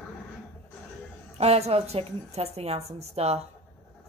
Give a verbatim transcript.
Oh, that's why I was checking, testing out some stuff.